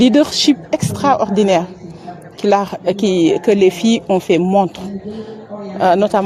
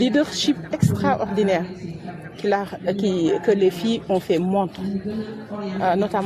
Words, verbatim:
leadership extraordinaire qu'il a, qui, que les filles ont fait montre, euh, notamment